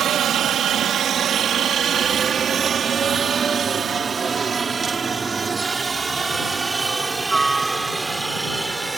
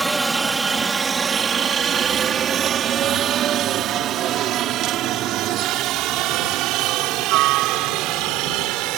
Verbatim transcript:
(no speech)